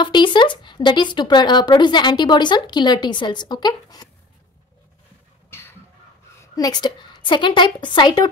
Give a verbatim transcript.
of T cells, that is to pro uh, produce the antibodies on killer T cells. Okay. Next, second type, cytotoxic